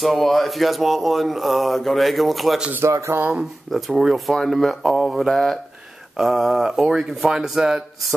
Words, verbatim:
So uh, if you guys want one, uh, go to a good one collections dot com. That's where you'll find them, all of it at. Uh, or you can find us at